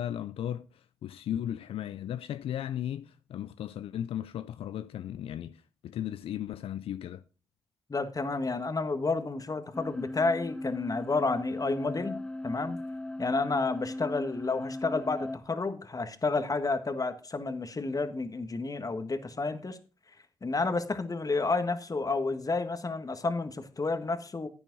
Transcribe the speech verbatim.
الأمطار والسيول والحماية. ده بشكل يعني إيه مختصر. أنت مشروع تخرجك كان يعني بتدرس إيه مثلا فيه وكده؟ لا تمام، يعني انا برضه مشروع التخرج بتاعي كان عباره عن اي اي موديل. تمام، يعني انا بشتغل، لو هشتغل بعد التخرج هشتغل حاجه تبع تسمى الماشين ليرنينج انجينير او الداتا ساينتست. ان انا بستخدم الاي اي نفسه، او ازاي مثلا اصمم سوفت وير نفسه